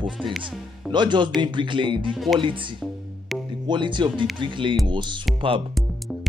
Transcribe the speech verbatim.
of things. Not just doing bricklaying, the quality, the quality of the bricklaying was superb.